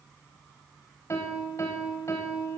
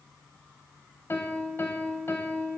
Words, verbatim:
(no speech)